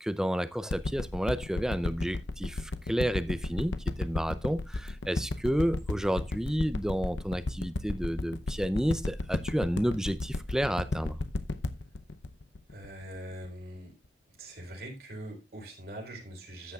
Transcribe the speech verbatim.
que dans la course à pied, à ce moment-là, tu avais un objectif clair et défini qui était le marathon. Est-ce qu'aujourd'hui, dans ton activité de de pianiste, as-tu un objectif clair à atteindre? Hem, c'est vrai qu'au final, je me suis ja